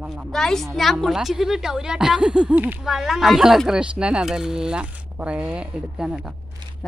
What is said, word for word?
നമ്മളെ കൃഷ്ണൻ അതെല്ലാം കുറേ എടുക്കാൻ കേട്ടോ.